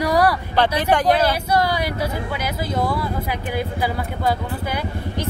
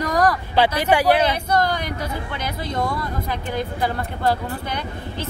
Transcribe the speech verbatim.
No, patita entonces lleva. por eso, entonces por eso yo, o sea, quiero disfrutar lo más que pueda con ustedes. Y